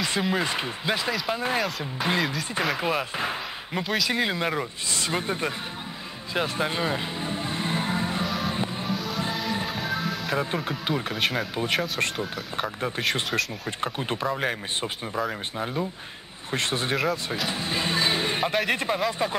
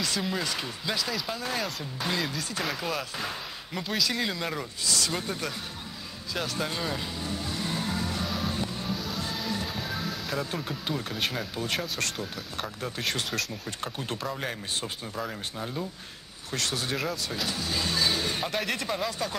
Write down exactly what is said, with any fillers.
смс-ки. Даштайс понравился? Блин, действительно классно. Мы повеселили народ. Вот это, все остальное. Когда только-только начинает получаться что-то, когда ты чувствуешь, ну, хоть какую-то управляемость, собственную управляемость на льду, хочется задержаться. Отойдите, пожалуйста, аккуратно.